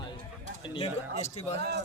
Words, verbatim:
S T bus